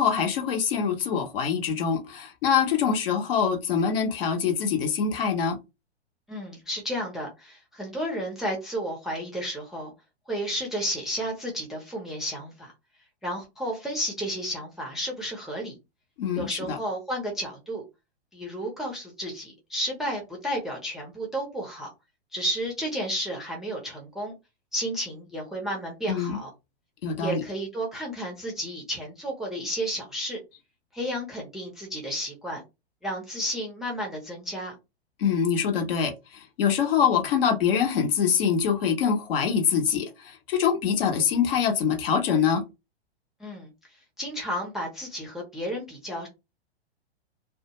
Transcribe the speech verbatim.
后还是会陷入自我怀疑之中。那这种时候怎么能调节自己的心态呢？嗯，是这样的，很多人在自我怀疑的时候，会试着写下自己的负面想法，然后分析这些想法是不是合理。有嗯，时是的，候换个角度，比如告诉自己，失败不代表全部都不好，只是这件事还没有成功，心情也会慢慢变嗯，好。有道理。也可以多看看自己以前做过的一些小事，培养肯定自己的习惯，让自信慢慢的增加。嗯，你说的对。有时候我看到别人很自信，就会更怀疑自己。这种比较的心态要怎么调整呢？嗯，经常把自己和别人比较，